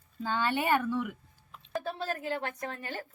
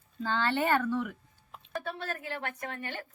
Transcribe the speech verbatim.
നാല് അറുന്നൂറ് മുപ്പത്തൊമ്പതര കിലോ പച്ചമഞ്ഞൾ